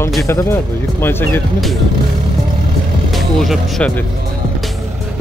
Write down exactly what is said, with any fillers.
Gdzie ta D B R? Їх має заїти не буде. Уже пшеди.